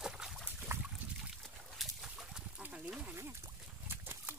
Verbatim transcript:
Còn liếng này nha.